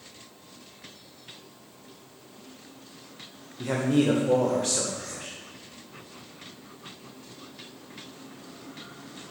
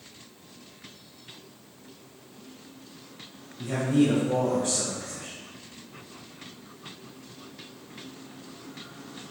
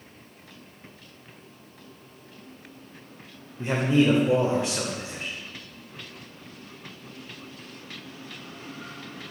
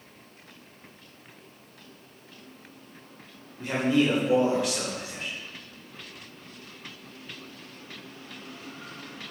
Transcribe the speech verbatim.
We have need of all our civilization.